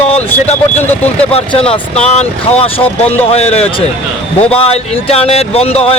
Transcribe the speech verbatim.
জল সেটা পর্যন্ত তুলতে পারছে না, স্নান খাওয়া সব বন্ধ হয়ে রয়েছে, মোবাইল ইন্টারনেট বন্ধ হয়ে